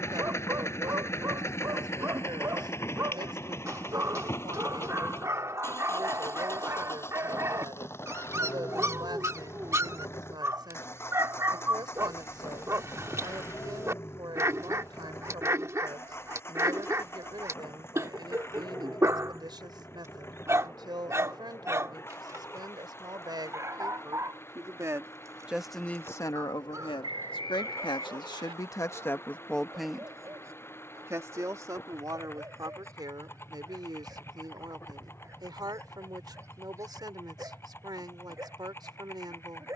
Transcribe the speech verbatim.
Just in the center overhead. Scraped patches should be touched up with cold paint. Castile soap and water with proper care may be used to clean oil painting. A heart from which noble sentiments sprang like sparks from an anvil